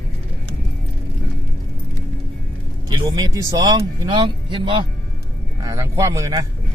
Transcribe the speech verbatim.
กิโลเมตรที่สองพี่น้องเห็นบ่อ่าทางขวามือนะ